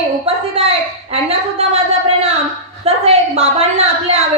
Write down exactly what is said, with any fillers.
उपस्थित आहेत यांना सुद्धा माझा प्रणाम. तसेच बाबांना आपल्या